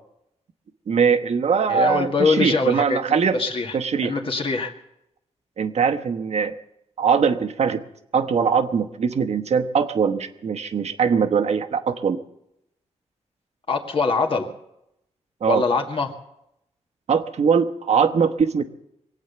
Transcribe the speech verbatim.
ما اللي إيه، او هو البيولوجي تشريح، او بمعنى الحاجات دي، خلينا تشريح، علم تشريح. التشريح. انت عارف ان عضله الفخذ اطول عظمه في جسم الانسان، اطول، مش مش مش اجمد ولا اي حاجه، لا اطول. اطول عضل ولا اه، العظمه؟ اطول عظمه في جسم